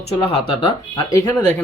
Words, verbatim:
হচ্ছে হাতাটা। আর এখানে দেখেন